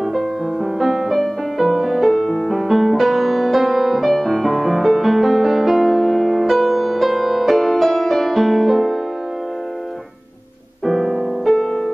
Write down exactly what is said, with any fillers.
(no speech)